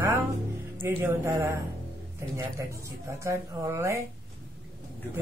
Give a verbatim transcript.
Hal Dirgantara ternyata diciptakan oleh